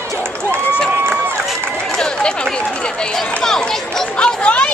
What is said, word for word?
They're gonna get beat at their ass. Come on, all right.